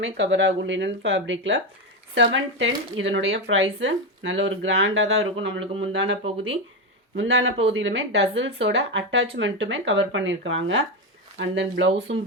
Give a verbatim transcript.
Cover ஆகும் linen ஃபேப்ரிக்கில் seven ten இதனுடைய price. நல்ல ஒரு கிராண்டாக தான் இருக்கும். நம்மளுக்கு முந்தான பகுதி முந்தான பகுதியிலுமே டசில்ஸோட அட்டாச்மெண்ட்டுமே கவர் பண்ணியிருக்கிறாங்க. அண்ட் தென் ப்ளவுஸும்